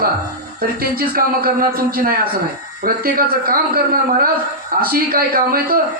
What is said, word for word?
तरी त्यांचीच कामं करणार, तुमची नाही असं नाही. प्रत्येकाचं काम करणार महाराज. अशीही काही काम आहेत